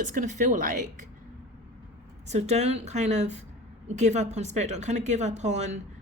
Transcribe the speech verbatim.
it's going to feel like. So don't kind of give up on spirit. Don't kind of give up on